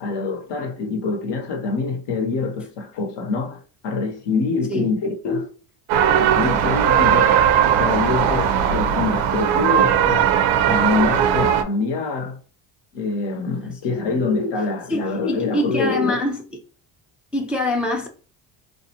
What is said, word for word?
al adoptar este tipo de crianza también esté abierto a esas cosas, ¿no? A recibir sí. críticas. A cambiar, eh, que es ahí donde está la, sí. la verdadera y, y que además y, y que además